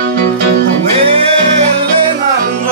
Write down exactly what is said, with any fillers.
(no speech)